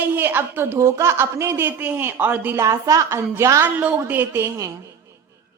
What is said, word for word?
है, अब तो धोखा अपने देते हैं और दिलासा अनजान लोग देते हैं।